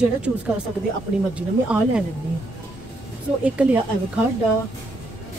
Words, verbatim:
ਜਿਹੜਾ ਚੂਜ਼ ਕਰ ਸਕਦੇ ਆਪਣੀ ਮਰਜ਼ੀ ਨਾਲ। ਮੈਂ ਆ ਲੈ ਲੈਂਦੀ ਹਾਂ। ਸੋ ਇੱਕ ਲਿਆ ਐਵੋਕਾਡੋ,